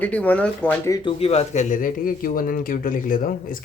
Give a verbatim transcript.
Quantity one और quantity to की बात कर लेते हैं, ठीक है। Q one and Q to लिख लेता हूँ।